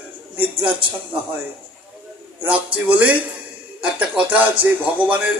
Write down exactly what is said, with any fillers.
নিদ্রাচ্ছন্ন হয়। রাত্রি বলে একটা কথা আছে, ভগবানের